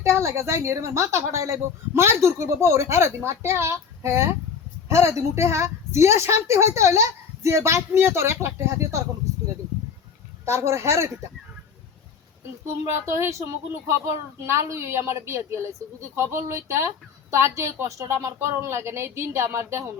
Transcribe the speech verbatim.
টেয়া লাগা যাই নিয়ে মাথা ফাটাই লাগবো মার দূর করবো বউরে হারা দি মার টেয়া হ্যাঁ হারা দি মুটে হ্যাঁ যে শান্তি হইতে হইলে যে বাইক নিয়ে তোর এক লাখ টাকা দিয়ে তোর কোনো কিছু করে দিব তারপরে হেরে দিতাম তোমরা তো এই সময় কোনো খবর না লই আমার বিয়ে দিয়ে লাইছো যদি খবর লইতা তো আজ যে কষ্টটা আমার করণ লাগে না এই দিনটা আমার দেহ